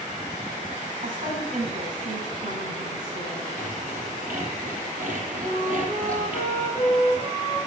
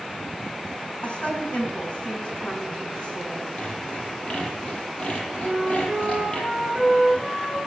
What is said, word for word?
A sudden impulse seemed to come into the story.